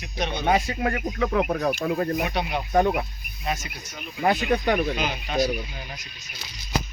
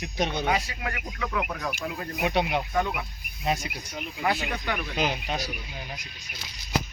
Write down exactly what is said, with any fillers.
नाशिक म्हणजे कुठलं प्रॉपर गाव, तालुका जिल्हा? कोटमगाव तालुका नाशिकच. नाशिकच तालुका नाशिकच.